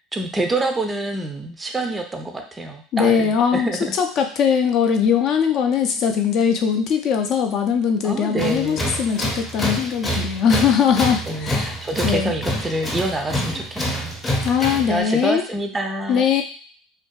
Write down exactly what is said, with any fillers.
좀 되돌아보는 시간이었던 것 같아요, 네. 나를. 아 수첩 같은 거를 이용하는 거는 진짜 굉장히 좋은 팁이어서 많은 분들이 아 한번 해 네. 보셨으면 좋겠다는 생각이 드네요. 네. 저도 계속 네. 이것들을 이어나갔으면 좋겠네요. 아 대화 네. 즐거웠습니다. 네.